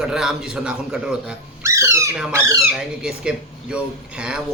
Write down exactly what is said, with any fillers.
cutter आम जिसको नाखून कटर होता है, तो उसमें हम आपको बताएंगे कि इसके जो हैं वो